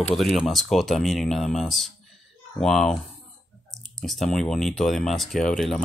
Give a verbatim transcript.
Cocodrilo mascota, miren nada más. Wow. Está muy bonito, además que abre la